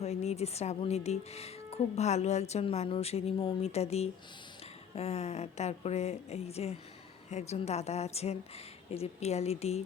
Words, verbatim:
হয়নি। যে শ্রাবণীদি খুব ভালো একজন মানুষ, ইনি মৌমিতাদি। তারপরে এই যে একজন দাদা আছেন, এই যে পিয়ালিদি,